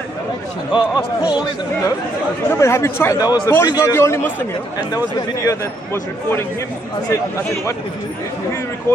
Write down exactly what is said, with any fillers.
Uh, us, Paul is a Muslim. No, but have you tried? That was the Paul video, is not the only Muslim here. And that was the video that was recording him. I said, I said, what? Who recorded?